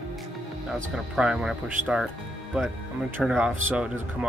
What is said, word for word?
Now it's going to prime when I push start, but I'm going to turn it off so it doesn't come